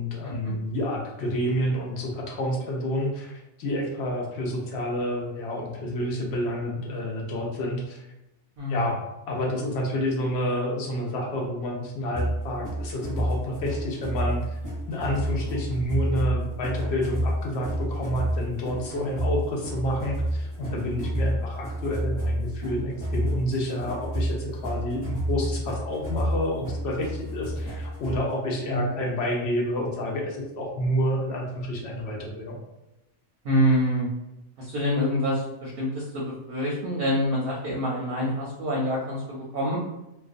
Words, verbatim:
und, ähm, ja, Gremien und so Vertrauenspersonen, die extra für soziale, ja, und persönliche Belange, äh, dort sind. Ja, Mhm. aber das ist natürlich so 'ne so 'ne Sache, wo man sich dann halt fragt: „Ist das überhaupt berechtigt, wenn man in Anführungsstrichen nur 'ne Weiterbildung abgesagt bekommen hat, denn dort so einen Aufriss zu machen?“ Da Mhm. bin ich mir einfach aktuell in meinen Gefühlen extrem unsicher, ob ich jetzt quasi 'n großes Fass aufmache und es berechtigt ist oder ob ich eher klein beigebe und sage, es ist auch nur in Anführungsstrichen eine Weiterbildung. Hm, hast du denn irgendwas Bestimmtes zu befürchten? Denn man sagt ja immer, ein Nein hast du, ein Ja kannst du bekommen.